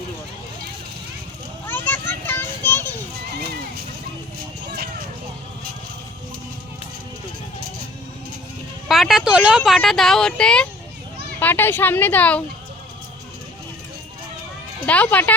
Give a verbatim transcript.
পাটা তোলো, পাটা দাও, ওতে পাটা ওই সামনে দাও, দাও পাটা।